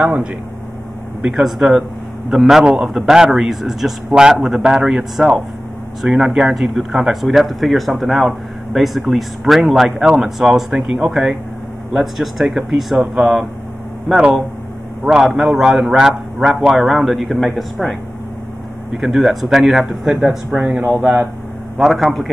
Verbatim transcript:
challenging because the the metal of the batteries is just flat with the battery itself, so you're not guaranteed good contact. So we'd have to figure something out, basically spring-like elements. So I was thinking, okay, let's just take a piece of uh, metal rod, metal rod, and wrap wrap wire around it. You can make a spring. You can do that. So then you'd have to fit that spring and all that. A lot of complicated